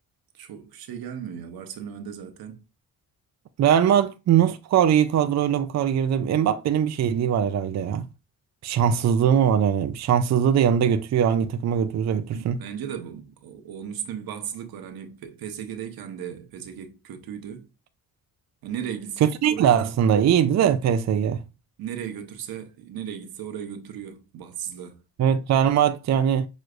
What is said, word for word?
Çok şey gelmiyor ya. Barcelona önde zaten. Real Madrid nasıl bu kadar iyi kadroyla bu kadar girdi? Mbappé'nin bir şeyliği var herhalde ya. Bir şanssızlığı mı var yani? Bir şanssızlığı da yanında götürüyor. Hangi takıma götürürse götürsün. Bence de bu o- onun üstünde bir bahtsızlık var. Hani P- PSG'deyken de P S G kötüydü. Yani nereye gitse Kötü değildi orayı aslında. İyiydi de P S G. nereye götürse nereye gitse oraya götürüyor bahtsızlığı. Evet, Real Madrid yani